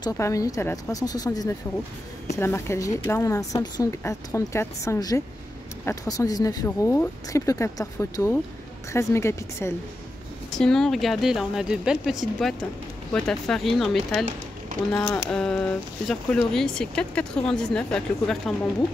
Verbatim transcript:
Tour par minute, elle est à trois cent soixante-dix-neuf euros. C'est la marque L G. Là, on a un Samsung A trente-quatre cinq G à trois cent dix-neuf euros. Triple capteur photo, treize mégapixels. Sinon, regardez, là, on a de belles petites boîtes. Boîtes à farine en métal. On a euh, plusieurs coloris. C'est quatre quatre-vingt-dix-neuf avec le couvercle en bambou.